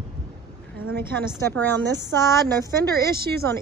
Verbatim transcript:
And let me kind of step around this side. No fender issues on